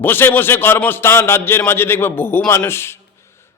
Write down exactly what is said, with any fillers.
বসে বসে কর্মস্থান রাজ্যের মাঝে দেখবে বহু মানুষ